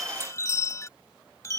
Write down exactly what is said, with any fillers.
(no speech)